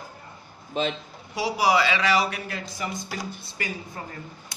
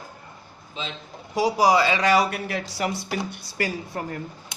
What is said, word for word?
But hope uh, El Rayo can get some spin spin from him.